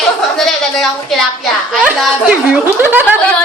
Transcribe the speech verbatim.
Dali, dali akong tilapia. I love you.